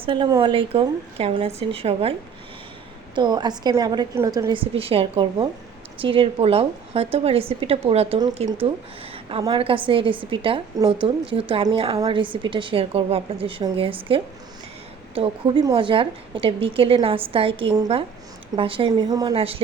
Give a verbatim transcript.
আসসালামু আলাইকুম, কেমন আছেন সবাই? তো আজকে আমি আবার একটা নতুন রেসিপি শেয়ার করব, চিড়ের পোলাও। হয়তো বা রেসিপিটা পুরাতন, কিন্তু আমার কাছে রেসিপিটা নতুন, যেহেতু আমি আমার রেসিপিটা শেয়ার করব আপনাদের সঙ্গে আজকে। তো খুবই মজার, এটা বিকেলে নাস্তায় কিংবা বাসায় মেহমান আসলে